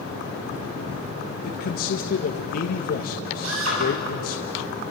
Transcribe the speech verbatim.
It consisted of eighty vessels, great and small.